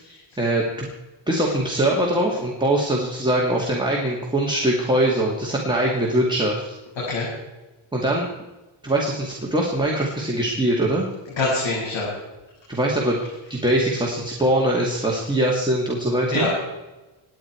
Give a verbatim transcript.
äh, du bist auf einem Server drauf und baust da sozusagen auf deinem eigenen Grundstück Häuser und das hat eine eigene Wirtschaft. Okay. Und dann, du weißt, du hast in Minecraft ein bisschen gespielt, oder? Ganz wenig, ja. Du weißt aber die Basics, was ein Spawner ist, was Dias sind und so weiter. Ja.